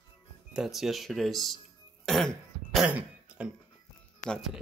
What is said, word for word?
That's yesterday's. I'm not today.